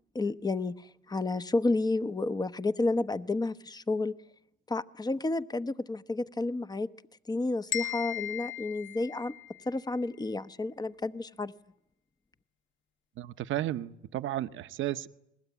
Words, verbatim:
ال يعني على شغلي و والحاجات اللي أنا باقدّمها في الشغل، فعشان كده بجد كنت محتاجة أتكلّم معاك تدّيني نصيحة إن أنا يعني إزاي أع أتصرّف أعمل إيه، عشان أنا بجد مش عارفة. أنا متفهم طبعًا إحساس